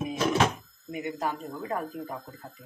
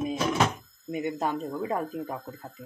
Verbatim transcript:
मेरे बादाम देखो भी डालती हूँ तो आपको दिखाती हूँ।